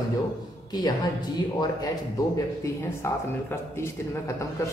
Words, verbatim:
समझो कि यहाँ जी और एच दो व्यक्ति हैं, साथ मिलकर तीस दिन में खत्म कर